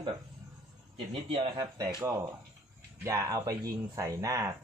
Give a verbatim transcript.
แบบเจ็บนิดเดียวนะครับแต่ก็อย่าเอาไปยิงใส่หน้า